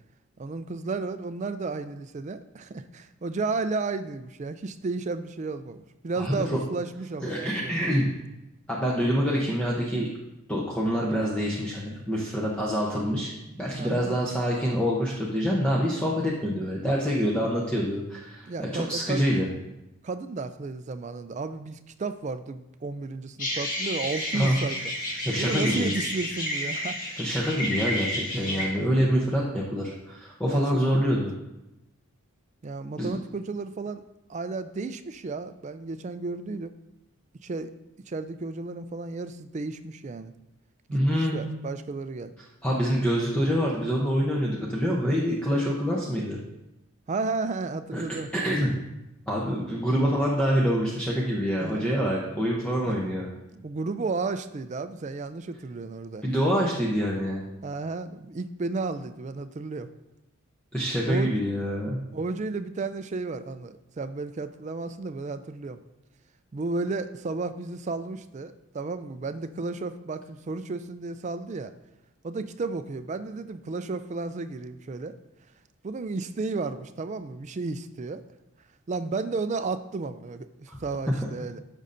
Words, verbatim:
Onun kızlar var. Onlar da aynı lisede. Hoca hala aynıymış ya. Hiç değişen bir şey olmamış. Biraz daha Çok uzlaşmış ama yani. Ha, ben duyduğuma göre kimyadaki do- konular biraz değişmiş. Hani müfredat azaltılmış. Belki Ha. biraz daha sakin olmuştur diyeceğim. Daha hiç sohbet etmiyordu böyle. Derse giriyordu, anlatıyordu. Ya Ya çok ka- ka- sıkıcıydı. kadın da haklıydı zamanında. Abi bir kitap vardı on birinci sınıfta hatırlıyor musun? altı yüz Ha, sayfa. ya Ya şaka nasıl gibi. yetiştirirsin bu ya? Şaka gibi ya gerçekten yani. Öyle bir müfredat mı yapılır? O Ya falan işte zorluyordu. ya Biz matematik hocaları falan hala değişmiş ya. Ben geçen gördüydüm. İçe, içerideki hocaların falan yarısı değişmiş yani. Gitmişler. Hmm. Başkaları gelmiş. Ha, bizim gözlüklü hoca vardı. Biz onunla oyun oynuyorduk, hatırlıyor musun? Neydi? Clash of Clans mıydı? Ha ha ha hatırladım. Abi gruba falan dahil olmuştu, şaka gibi ya. Hocaya bak, oyun falan oynuyor. O grubu o açtıydı abi. Sen yanlış hatırlıyorsun orada. Bir de o açtıydı yani. Ha ha. İlk beni al dedi. Ben hatırlıyorum. Şaka O, gibi ya. o hocayla bir tane şey var. Anla. Sen belki hatırlamazsın da ben hatırlıyorum. Bu böyle sabah bizi salmıştı. Tamam mı? Ben de Clash of baktım soru çözsün diye saldı ya. O da kitap okuyor. Ben de dedim Clash of Clans'a gireyim şöyle. Bunun isteği varmış tamam mı? Bir şey istiyor. Lan ben de ona attım ama sabah işte öyle.